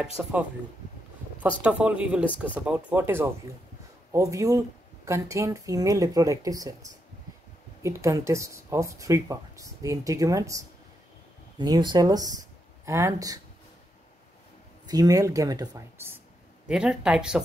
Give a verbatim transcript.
Types of ovule. First of all, we will discuss about what is ovule. Ovule contains female reproductive cells. It consists of three parts: the integuments, nucellus, and female gametophytes. There are types of